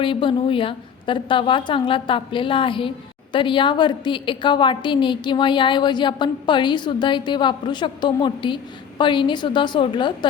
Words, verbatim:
पोळी बनवूया. तर तवा चांगला तापलेला आहे. तर यावरती एका वाटीने किंवा याऐवजी आपण पळीसुद्धा इथे वापरू शकतो, मोठी पळीने सुद्धा सोडलं तर